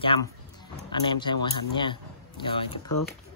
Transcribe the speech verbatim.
trăm. Anh em xem ngoại hình nha. Rồi thước